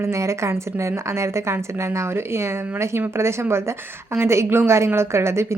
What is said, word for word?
നേരെ കാണിച്ചിട്ടുണ്ടായിരുന്നു ആ നേരത്തെ കാണിച്ചിട്ടുണ്ടായിരുന്ന ആ ഒരു നമ്മുടെ ഹിമപ്രദേശം പോലത്തെ അങ്ങനത്തെ ഇഗ്ലൂം കാര്യങ്ങളൊക്കെ ഉള്ളത്.